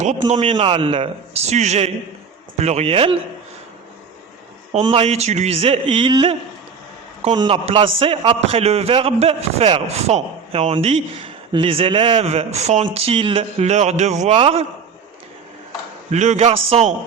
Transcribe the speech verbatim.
Groupe nominal sujet pluriel, on a utilisé il qu'on a placé après le verbe faire, font. Et on dit, les élèves font-ils leurs devoirs? Le garçon